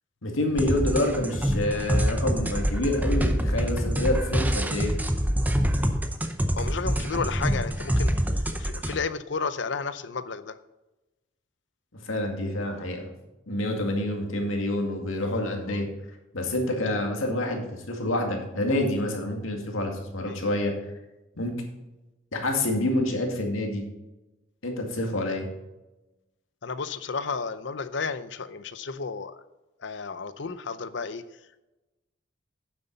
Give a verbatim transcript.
ميتين مليون دولار مش رقم كبير قوي. تخيل مثلا كده فلوس قد ايه؟ هو مش رقم كبير ولا حاجه، يعني انت ممكن في لعيبه كوره سعرها نفس المبلغ ده. فعلا دي فعلا حقيقة. مية وتمانين و200 مليون وبيروحوا للأندية. بس انت كمثلا واحد تصرفه لوحدك، ده نادي مثلا ممكن يصرفوا على استثمارات مم. شوية، ممكن تحسن بيه منشآت في النادي. انت تصرفه على ايه؟ انا بص بصراحه المبلغ ده يعني مش ه- مش هصرفه آه، على طول. هفضل بقى ايه